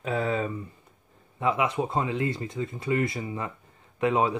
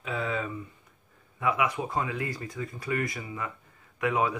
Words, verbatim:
um, that, that's what kind of leads me to the conclusion that they like the